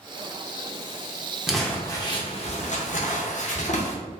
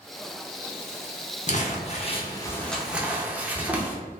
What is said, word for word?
(no speech)